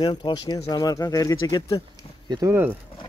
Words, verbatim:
Ham Toshkent, Samarqand qayergacha ketdi? Ketaveradi.